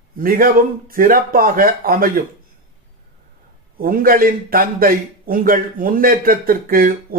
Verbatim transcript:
மிகவும் சிறப்பாக அமையும். உங்களின் தந்தை உங்கள் முன்னேற்றத்திற்கு